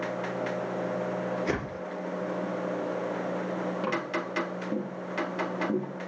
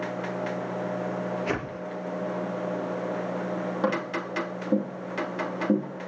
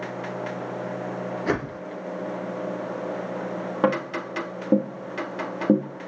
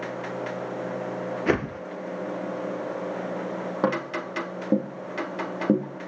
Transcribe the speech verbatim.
(no speech)